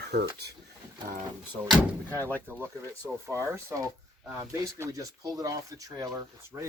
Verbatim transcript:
hurt. Um, so we kind of like the look of it so far. So um, basically we just pulled it off the trailer. It's ready.